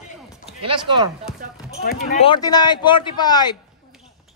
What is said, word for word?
Ilang score? forty-nine forty-five.